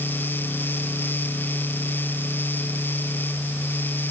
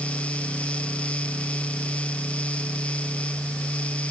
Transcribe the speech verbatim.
(no speech)